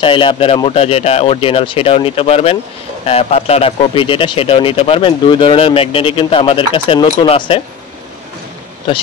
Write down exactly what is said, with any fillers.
চাইলে আপনারা মোটা যেটা অরিজিনাল সেটাও নিতে পারবেন, পাতলাটা কপি যেটা সেটাও নিতে পারবেন। দুই ধরনের ম্যাগনেটই কিন্তু আমাদের কাছে নতুন আছে। তো